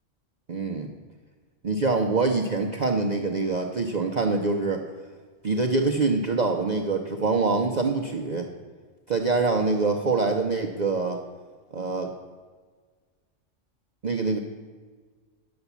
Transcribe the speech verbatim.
嗯，你像我以前看的那个那个最喜欢看的就是彼得·杰克逊执导的那个《指环王》三部曲，再加上那个后来的那个呃那个那个